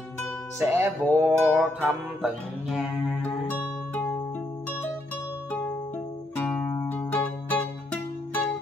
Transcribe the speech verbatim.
sẽ vô thăm từng nhà.